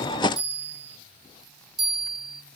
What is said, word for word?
(no speech)